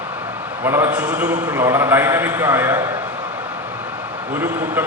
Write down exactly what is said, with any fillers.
വളരെ ചുറുചുറുക്കുള്ള വളരെ ഡൈനാമിക്കായ ഒരു കൂട്ടം